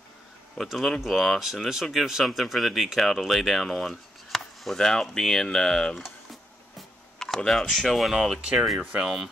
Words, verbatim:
with the little gloss, and this will give something for the decal to lay down on without being uh, without showing all the carrier film